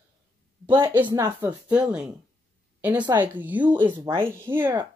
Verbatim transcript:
but it's not fulfilling. And it's like, you is right here